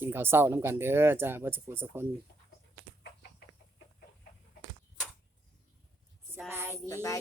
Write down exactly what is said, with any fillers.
กินข้าวเช้าน้ำกันเด้อจ้าเบิดสุขสุขคนสบายดี